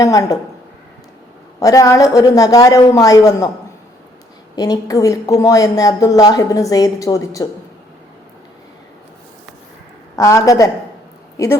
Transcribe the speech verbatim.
കണ്ടു. ഒരാൾ ഒരു നഗാരവുമായി വന്നു. എനിക്ക് വിൽക്കുമോ എന്ന് അബ്ദുല്ലാഹ് ഇബ്നു സെയ്ദ് ചോദിച്ചു. ആഗതൻ ഇത്